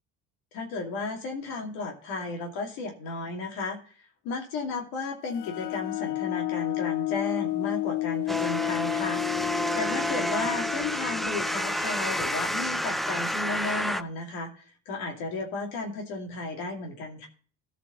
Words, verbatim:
ถ้าเกิดว่าเส้นทางปลอดภัยแล้วก็เสี่ยงน้อยนะคะมักจะนับว่าเป็นกิจกรรมสันทนาการกลางแจ้งมากกว่าการผจญภัยค่ะแต่ถ้าเกิดว่าเส้นทางดูท้าทายหรือว่ามีปัจจัยที่ไม่แน่นอนนะคะก็อาจจะเรียกว่าการผจญภัยได้เหมือนกันค่ะ